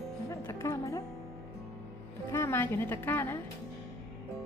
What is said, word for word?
ตะกร้ามาแล้วตะกร้ามาอยู่ในตะกร้านะ